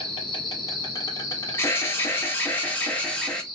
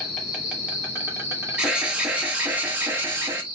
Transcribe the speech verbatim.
(no speech)